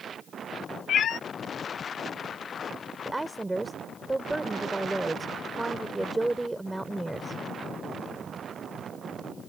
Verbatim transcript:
The Icelanders, though burdened with our loads, climbed with the agility of mountaineers.